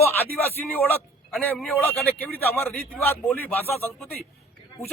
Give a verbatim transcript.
આદિવાસીની ઓળખ અને એમની ઓળખ અને કેવી રીતે અમારા રીત રિવાજ, બોલી, ભાષા, સંસ્કૃતિ